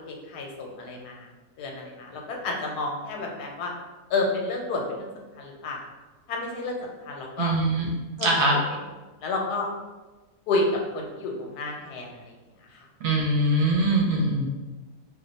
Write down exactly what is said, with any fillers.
เอ๊ะใครส่งอะไรมาเตือนอะไรมาเราก็อาจจะมองแค่แวบๆว่าเออเป็นเรื่องด่วนเป็นเรื่องสำคัญหรือเปล่าถ้าไม่ใช่เรื่องสำคัญเราก็อืมเพิกเฉอะฮะยแล้วเราก็คุยกับคนที่อยู่ตรงหน้าแทนอะไรอย่างเงี้ยค่ะอืมอืม